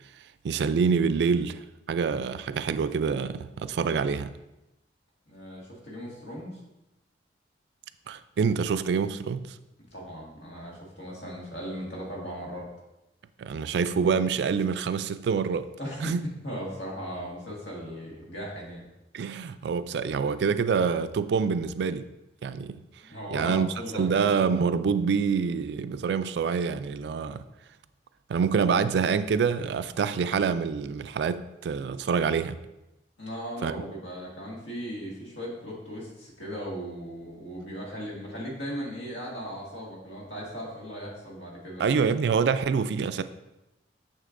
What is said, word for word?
يسليني بالليل. حاجة حاجة حلوة كده اتفرج عليها. آه، شفت جيم اوف ثرونز. انت شفت جيم اوف ثرونز؟ طبعا انا شفته مثلا مش اقل من ثلاث اربع مرات. انا شايفه بقى مش اقل من خمس ست مرات. هو بصراحة مسلسل جاحد يعني. هو بس هو كده كده توب وان بالنسبة لي يعني. يعني انا هو المسلسل ده بالظبط. مربوط بيه بطريقة مش طبيعية، يعني اللي هو انا ممكن ابقى قاعد زهقان كده افتح لي حلقة من من الحلقات اتفرج عليها. اه لا، فاهم. وبيبقى كمان في في شوية بلوت تويستس كده و... وبيبقى خلي مخليك دايما ايه قاعد على اعصابك، لو انت عايز تعرف ايه اللي هيحصل بعد كده. ايوه يا ابني، هو ده الحلو فيه اساسا.